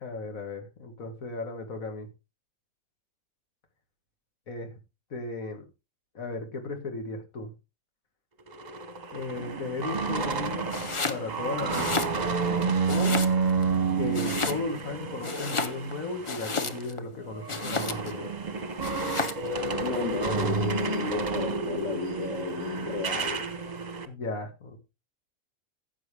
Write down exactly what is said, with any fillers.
A ver, a ver. Entonces ahora me toca a mí. Este, a ver, ¿qué preferirías tú? Eh, ¿tener un solo para toda la vida? O que todos los años conozcas amigos nuevos y ya te olvides de lo que conociste el año anterior. Ya.